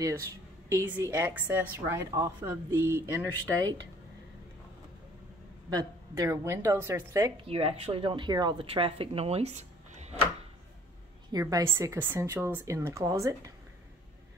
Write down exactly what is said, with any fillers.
is easy access right off of the interstate, but their windows are thick. You actually don't hear all the traffic noise. Your basic essentials in the closet.